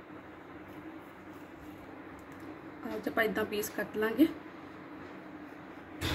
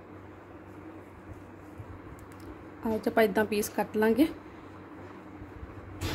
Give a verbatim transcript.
ਅੱਜ ਆਪਾਂ ਇਦਾਂ ਪੀਸ ਕੱਟ ਲਾਂਗੇ।